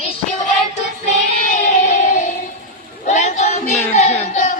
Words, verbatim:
Wish you well to say, welcome me, welcome.